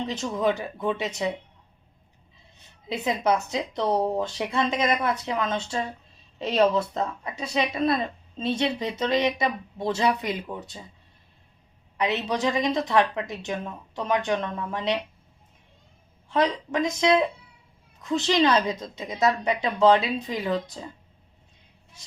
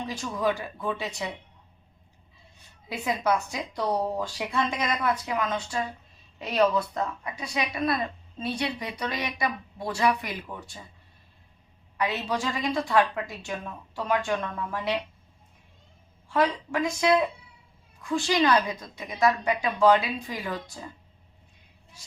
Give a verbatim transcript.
কিছু ঘটেছে রিসেন্ট পাস্টে, তো সেখান থেকে দেখো আজকে মানুষটার এই অবস্থা। একটা সে একটা না নিজের ভেতরেই একটা বোঝা ফিল করছে, আর এই বোঝাটা কিন্তু থার্ড পার্টির জন্য, তোমার জন্য না। মানে হয় মানে সে খুশি নয় ভেতর থেকে, তার একটা বার্ডেন ফিল হচ্ছে।